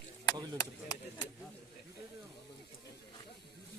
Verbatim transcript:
Kabul